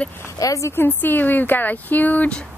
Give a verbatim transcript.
As you can see, we've got a huge